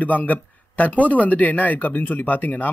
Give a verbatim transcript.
விடுவாங்க. தற்போது வந்துட்டு என்ன ஆயிருக்கு அப்படின்னு சொல்லி பாத்தீங்கன்னா